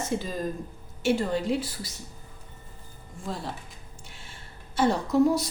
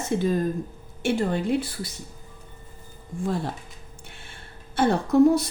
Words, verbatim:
c'est de, et de régler le souci. Voilà. Alors, comment se